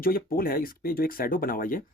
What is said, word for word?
जो ये पोल है इस पे जो एक शैडो बना हुआ है